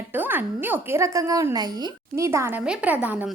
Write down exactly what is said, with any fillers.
అన్నీ ఒకే రకంగా ఉన్నాయి. నీ దానమే ప్రధానం.